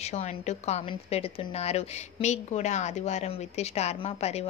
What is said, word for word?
Show అంటూ comments పెడుతున్నారు. మీకు కూడా ఆదివారం విత్ స్టార్ మా పరివార్